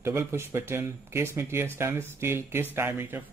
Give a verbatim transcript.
double push button, case material stainless steel, case diameter